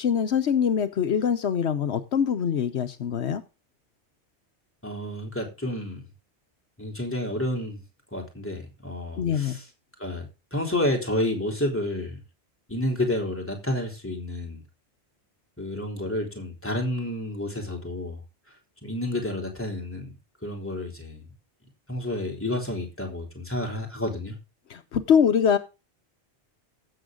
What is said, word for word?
시는 선생님의 그 일관성이란 건 어떤 부분을 얘기하시는 거예요? 어 그러니까 좀 이 굉장히 어려운 것 같은데 어 네네. 그러니까 평소에 저희 모습을 있는 그대로를 나타낼 수 있는 그런 거를 좀 다른 곳에서도 좀 있는 그대로 나타내는 그런 거를 이제 평소에 일관성이 있다고 좀 생각을 하 하거든요. 보통 우리가